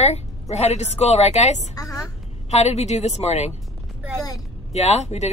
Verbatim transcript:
We're headed to school, right guys? Uh-huh. How did we do this morning? Good. Yeah? We did